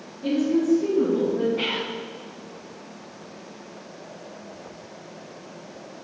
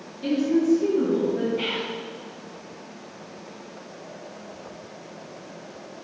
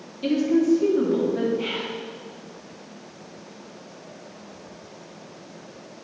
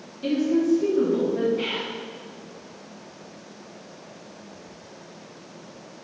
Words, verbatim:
It is conceivable that